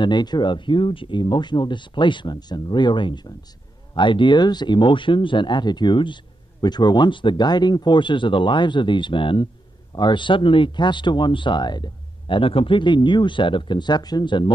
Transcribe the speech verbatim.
the nature of huge emotional displacements and rearrangements. Ideas, emotions, and attitudes, which were once the guiding forces of the lives of these men, are suddenly cast to one side, and a completely new set of conceptions and